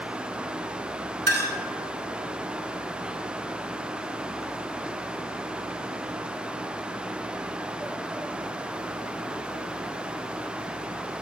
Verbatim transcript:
(no speech)